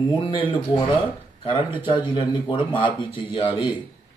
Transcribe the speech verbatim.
మూడు నెలలు కూడా కరెంటు ఛార్జీలన్నీ కూడా మాఫీ చెయ్యాలి.